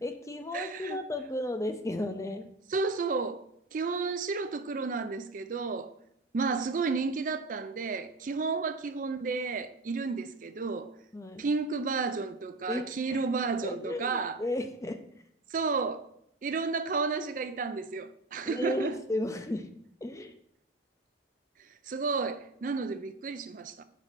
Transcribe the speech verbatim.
え、基本白と黒ですけどね。そうそう。基本白と黒なんですけど、まあすごい人気だったんで、基本は基本でいるんですけど、はピンクバージョンとい。か黄色バージョンとか、え、そう、いろんな顔なしがいたんですよ。え、え、すごい。すごい。なのでびっくりしました。